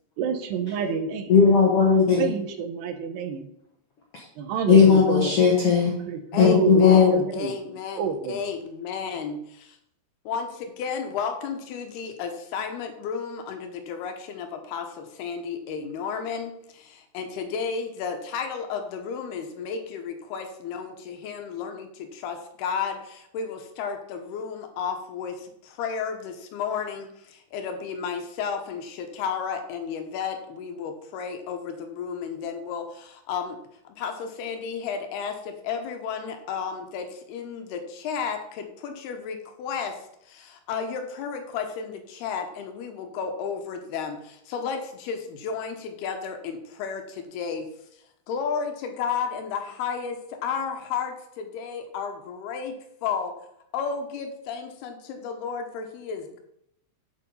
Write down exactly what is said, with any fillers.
Bless your mighty name. You are worthy. Praise your mighty name. The honor you are worthy. Amen. Amen. Oh. Amen. Once again, welcome to the assignment room under the direction of Apostle Sandy A. Norman. And today the title of the room is Make Your Requests Known to Him, Learning to Trust God. We will start the room off with prayer this morning. It'll be myself and Shatara and Yvette. We will pray over the room, and then we'll, um, Apostle Sandy had asked if everyone um, that's in the chat could put your request Uh, your prayer requests in the chat, and we will go over them. So let's just join together in prayer today. Glory to God in the highest. Our hearts today are grateful. Oh, give thanks unto the Lord, for he is